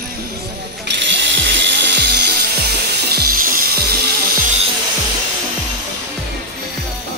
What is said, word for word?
(no speech)